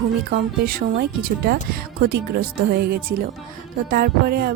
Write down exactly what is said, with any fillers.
ভূমিকম্পের সময় কিছুটা ক্ষতিগ্রস্ত হয়ে গেছিলো। তো তারপরে